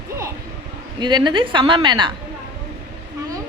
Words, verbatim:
இது என்னது? சம்மர் மேனா?